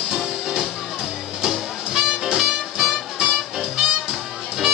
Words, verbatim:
(no speech)